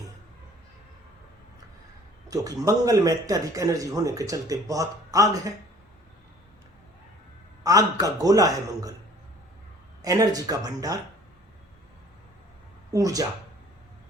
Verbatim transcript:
क्योंकि मंगल में अत्यधिक एनर्जी होने के चलते बहुत आग है, आग का गोला है मंगल, एनर्जी का भंडार, ऊर्जा